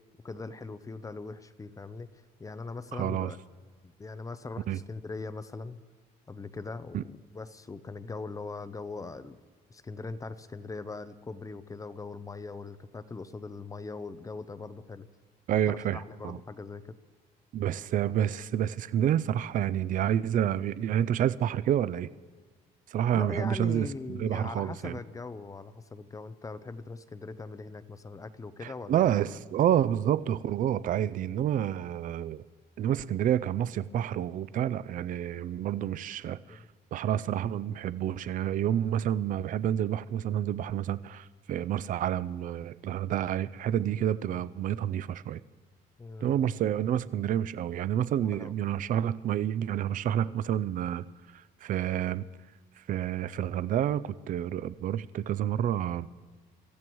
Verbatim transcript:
وكده الحلو فيه وده الوحش فيه، فاهمني؟ يعني انا مثلا، خلاص. يعني مثلا رحت مم. اسكندرية مثلا قبل كده مم. وبس، وكان الجو اللي هو جو اسكندرية، انت عارف اسكندرية بقى الكوبري وكده وجو المية والكافيهات اللي قصاد المية، والجو ده برضه حلو. انت ايوه رشح لي فاهم برضه اه. حاجة زي كده. بس بس بس اسكندريه الصراحه يعني دي عايزه، يعني انت مش عايز بحر كده ولا ايه؟ صراحه انا ما لا بحبش انزل اسكندريه يعني بحر على خالص حسب يعني. الجو، على حسب الجو. انت بتحب تروح اسكندرية تعمل ايه هناك مثلا، اكل وكده لا ولا؟ اس- اه بالظبط خروجات عادي، انما انما اسكندريه كان مصيف بحر وبتاع لا يعني برضه مش بحرها الصراحه ما بحبوش يعني. يوم مثلا ما بحب انزل بحر مثلا انزل بحر مثلا في مرسى علم، الغردقه، الحتت دي كده بتبقى ميتها نظيفه شويه. انما مم. مرسى انما اسكندريه مش قوي يعني. مثلا ولو يعني هرشح لك ما يعني هرشح لك مثلا في في في الغردقه كنت رحت كذا مره